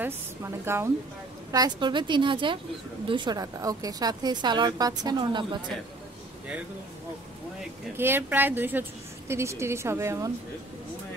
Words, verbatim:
মানে gown price পড়বে তিন হাজার দুইশো টাকা। ওকে, সাথে সালোয়ার পাচ্ছেন, ওড়না পাচ্ছেন। ঘের প্রায় দুইশো তিরিশ তিরিশ হবে এমন।